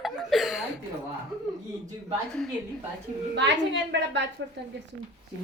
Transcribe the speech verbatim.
ಬಾಚಿಂಗ್ ಬಾಚಿಂಗ್ ಬಾಚಿಂಗ್ ಏನ್ ಬೇಡ ಬಾಚ್ ಕೊಡ್ತಾನೆ